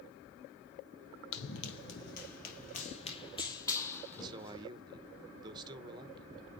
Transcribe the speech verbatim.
So I yielded, though still reluctant.